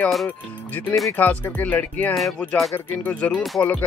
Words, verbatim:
और जितनी भी खास करके लड़कियां हैं वो जा करके इनको ज़रूर फॉलो